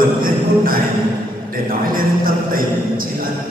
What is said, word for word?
Nhân phút này để nói lên tâm tình tri ân